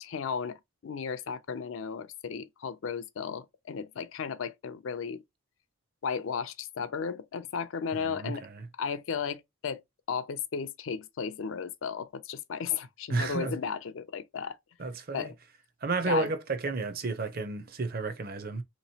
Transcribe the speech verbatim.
town near Sacramento or city called Roseville. And it's like kind of like the really whitewashed suburb of Sacramento. Okay. And I feel like that Office Space takes place in Roseville. That's just my assumption. I've always imagined it like that. That's funny. But, I might have to yeah. look up Takemiya and see if I can see if I recognize him.